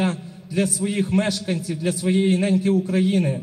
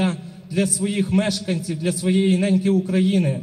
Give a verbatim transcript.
для своїх мешканців, для своєї неньки України.